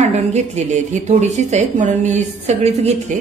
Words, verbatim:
मांडून घेतलेली आहेत. ही थोडीशीच आहेत म्हणून मी सगळीच घेतली.